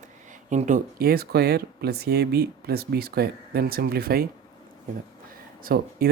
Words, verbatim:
into a square plus ab plus b square, then simplify இது. So இது